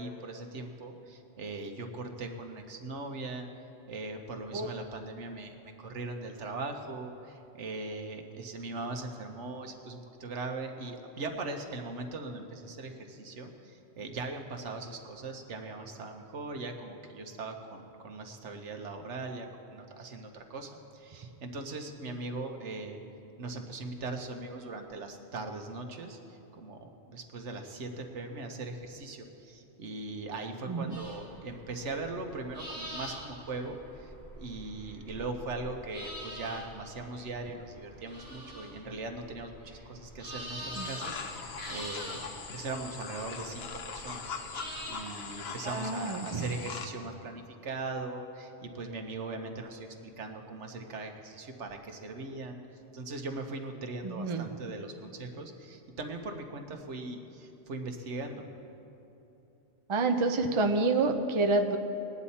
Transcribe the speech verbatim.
Y por ese tiempo eh, yo corté con una exnovia, eh, por lo mismo de la pandemia me, me corrieron del trabajo, eh, ese, mi mamá se enfermó, se puso un poquito grave y ya para el momento en donde empecé a hacer ejercicio, eh, ya habían pasado esas cosas, ya mi mamá estaba mejor, ya como que yo estaba con, con más estabilidad laboral, ya con, haciendo otra cosa. Entonces mi amigo eh, nos empezó a invitar a sus amigos durante las tardes, noches, como después de las siete pe eme a hacer ejercicio. Y ahí fue cuando empecé a verlo primero más como juego y, y luego fue algo que pues ya hacíamos diario, nos divertíamos mucho y en realidad no teníamos muchas cosas que hacer en nuestras casas. Eh, pues éramos alrededor de cinco personas y empezamos a hacer ejercicio más planificado y pues mi amigo obviamente nos iba explicando cómo hacer cada ejercicio y para qué servía. Entonces yo me fui nutriendo bastante de los consejos y también por mi cuenta fui, fui investigando. Ah, entonces tu amigo, que era tu